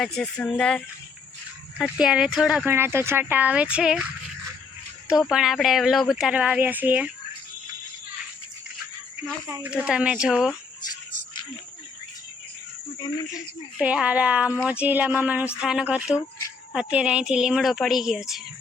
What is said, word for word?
છે સુંદર. અત્યારે થોડા ઘણા તો છાંટા આવે છે, તો પણ આપણે વ્લોગ ઉતારવા આવ્યા છીએ, તો તમે જુઓ. આ મોજીલા મામાનું સ્થાનક હતું, અત્યારે અહીંથી લીમડો પડી ગયો છે.